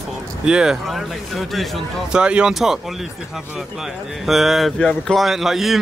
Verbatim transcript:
Yeah. Around like thirty on top. thirty on top? Only if you have a client, yeah. Yeah, if you have a client like you.